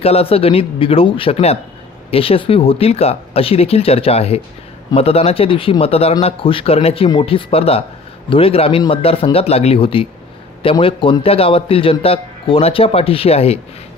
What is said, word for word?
निकालाचं गणित बिघडवू शकण्यात यशस्वी होतील का अशी देखील चर्चा आहे। मतदानाच्या दिवशी मतदारांना खुश करण्याची मोठी स्पर्धा धुळे ग्रामीण मतदारसंघात लागली होती। त्यामुळे कोणत्या गावातील जनता कोणाच्या पाठीशी आहे